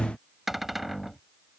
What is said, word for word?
(no speech)